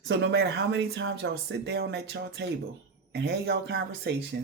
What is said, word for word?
So no matter how many times y'all sit down at y'all table and have y'all conversation,